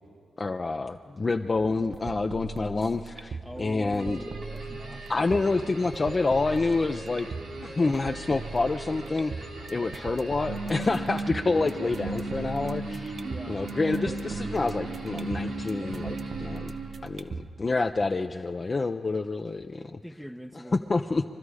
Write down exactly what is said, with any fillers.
or uh, rib bone uh, going to my lung, oh. and I didn't really think much of it. All I knew was like when I'd smoke pot or something, it would hurt a lot, and I'd have to go like lay down for an hour. You know, granted, this this is when I was like you know nineteen, like you know, I mean, when you're at that age, you're like, oh, whatever, like you know. I think you're invincible.